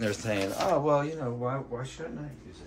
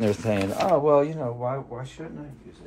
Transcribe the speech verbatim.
They're saying, oh, well, you know, why, why shouldn't I use it?